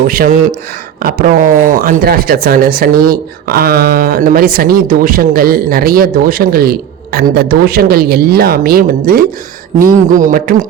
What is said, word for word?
தோஷம், அப்புறம் அந்தராஷ்டசான சனி, அந்த மாதிரி சனி தோஷங்கள், நிறைய தோஷங்கள், அந்த தோஷங்கள் எல்லாமே வந்து நீங்கும் மற்றும்